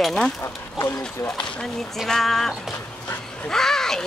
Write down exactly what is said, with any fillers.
やな。こんにちは。こんにちは。はい。